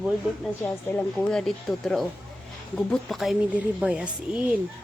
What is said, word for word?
Bulldog na siya sa ilang kuya dito, pero gubot pa kay mi diri bay as in.